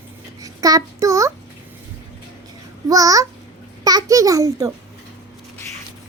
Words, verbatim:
कापतो व टाकी घालतो.